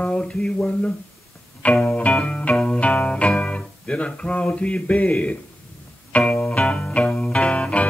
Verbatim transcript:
Crawl to your window. Then I crawl to your bed.